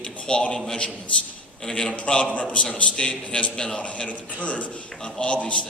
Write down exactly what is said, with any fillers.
quality measurements. And again, I'm proud to represent a state that has been out ahead of the curve on all these things.